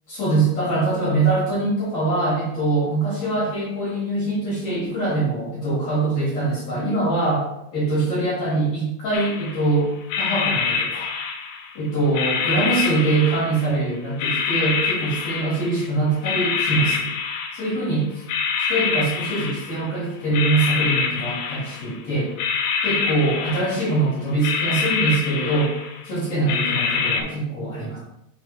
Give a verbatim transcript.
そうです。だから、例えばメタルトニンとかは、えっと、昔は並行輸入品としていくらでも、えっと、買うことできたんですが、今は、えっと、一人当たりいっかい、えっと、さんはこまでとか、えっと、グラム数で管理されるようになってきて、結構規制が厳しくなってたりします。そういうふうに、政府が少しずつ規制をかけているようなサプリメントがあったりしていて、結構新しいものって飛びつきやすいんですけれど、気をつけないといけないところは結構あります。